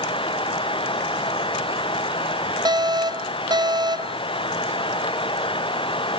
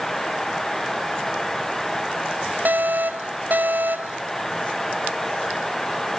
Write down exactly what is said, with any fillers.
(no speech)